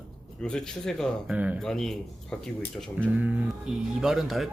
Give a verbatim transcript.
요새 추세가 네. 많이 바뀌고 있죠 점점. 음, 이 이발은 다 했